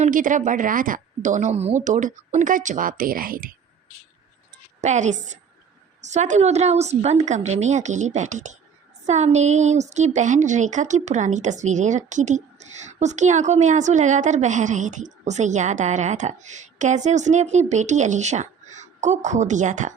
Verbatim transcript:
उनकी तरफ बढ़ रहा था। दोनों मुंह तोड़ उनका जवाब दे रहे थे। पेरिस। स्वाति मल्होत्रा उस बंद कमरे में अकेली बैठी थी। सामने उसकी बहन रेखा की पुरानी तस्वीरें रखी थी। उसकी आंखों में आंसू लगातार बह रहे थे। उसे याद आ रहा था कैसे उसने अपनी बेटी अलीशा को खो दिया था।